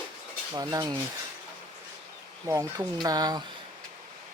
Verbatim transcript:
มานั่งมองทุ่งนา